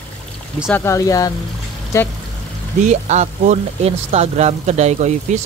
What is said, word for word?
bisa kalian cek di akun Instagram Kedai Koi Fish